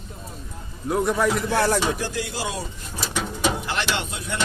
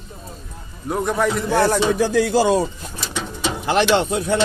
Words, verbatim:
লোকে পাইলে তো ভালো লাগবে। এটা দেই করো। খালাই দাও তোর